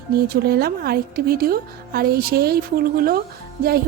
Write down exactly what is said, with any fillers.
নিয়ে চলে এলাম আরেকটি ভিডিও। আর এই সেই ফুলগুলো যাই